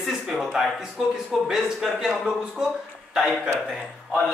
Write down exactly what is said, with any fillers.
Basis पे होता है, किसको किसको बेस्ड करके हम लोग उसको टाइप करते हैं। और